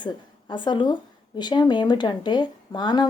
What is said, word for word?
అసలు విషయం ఏమిటంటే మానవ